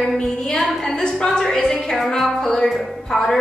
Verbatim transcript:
Medium, and this bronzer is a caramel colored powder.